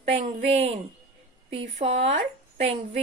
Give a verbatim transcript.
penguin. P for penguin.